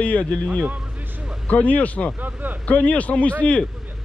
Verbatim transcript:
или нет? Конечно, когда? Конечно, мы с ней.